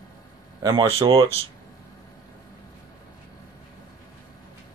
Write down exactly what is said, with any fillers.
and my shorts.